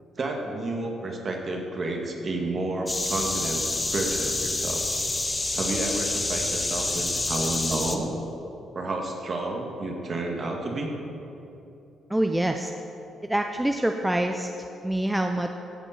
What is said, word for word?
That new perspective creates a more confident version of yourself. Have you ever surprised yourself with how long or how strong you turned out to be? Oh, yes. It actually surprised me how much